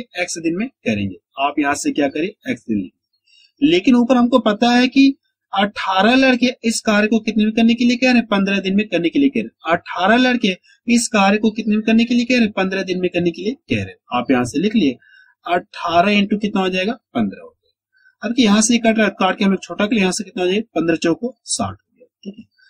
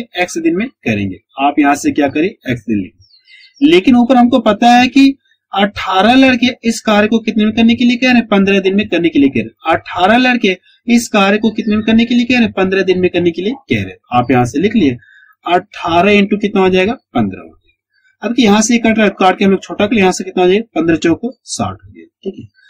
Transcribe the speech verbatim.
X दिन में करेंगे। आप यहां से क्या करें, एक्स दिन लिखें। लेकिन ऊपर हमको पता है कि अठारह लड़के इस कार्य को कितने में करने के लिए कह रहे हैं, पंद्रह दिन में करने के लिए कह रहे हैं। अठारह लड़के इस कार्य को कितने में करने के लिए कह रहे हैं, पंद्रह दिन में करने के लिए कह रहे हैं। आप यहां से लिख लिए अठारह इंटू कितना हो जाएगा, पंद्रह हो जाएगा। अब कि यहां से कट रहा है, काट के हम लोग छोटा कर लिए, यहां से कितना हो जाएगा, पंद्रह चौको साठ हो गया। ठीक है,